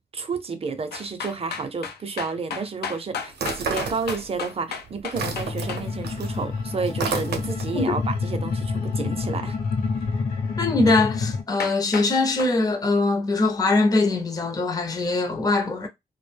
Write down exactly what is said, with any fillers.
初级别的其实就还好，就不需要练。但是如果是级别高一些的话，你不可能在学生面前出丑，所以就是你自己也要把这些东西全部捡起来。那你的呃学生是呃，比如说华人背景比较多，还是也有外国人？